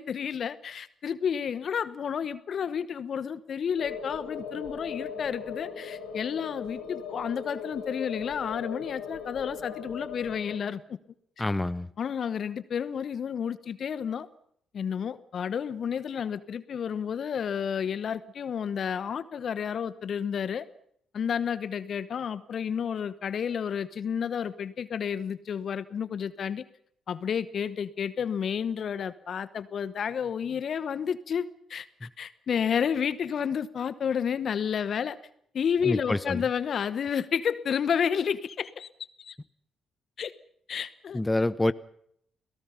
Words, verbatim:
தெரியல. திருப்பி எங்கடா போனோம்? எப்புட்றா வீட்டுக்கு போறதுன்னு தெரியலேக்கா அப்படின்னு திரும்புறோம். இருட்டா இருக்குது. எல்லா வீட்லயும் போ அந்த காலத்துல தெரியும் இல்லைங்களா? ஆறு மணி ஆச்சுன்னா கதவெல்லாம் சாத்திட்டு உள்ள போயிருவாய்ங்க எல்லாரும். ஆமாங்க. ஆனா நாங்க ரெண்டு பேரும் மாரி இது மாரி முழிச்சுக்கிட்டே இருந்தோம். என்னமோ கடவுள் புண்ணியத்துல நாங்க திருப்பி வரும்போது எல்லார்கிட்டயும் அந்த ஆட்டோக்காரர் யாரோ ஒருத்தர் இருந்தாரு. அந்த அண்ணா கிட்ட கேட்டோம். அப்புறம் இன்னொரு கடையில ஒரு சின்னதா ஒரு பெட்டி கடை இருந்துச்சு. வர இன்னும் கொஞ்சம் தாண்டி. அப்படியே கேட்டு கேட்டு மெயின் ரோட பார்த்தபோது தாங்க உயிரே வந்துச்சு. நேரா வீட்டுக்கு வந்து பார்த்த உடனே நல்ல வேள டிவியில நிச்சயமா. உட்காந்தவங்க அதுவரைக்கும் திரும்பவே இல்லைங்க. இந்த தடவ போய்